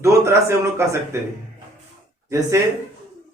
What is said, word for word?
दो तरह से हम लोग कह सकते हैं। जैसे